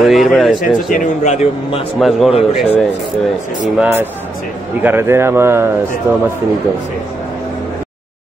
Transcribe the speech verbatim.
Ir el descenso tiene un radio más, más gordo, más se ve, se ve, sí. Y más, sí. Y carretera más, sí. Todo más finito. Sí.